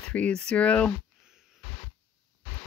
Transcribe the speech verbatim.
three zero.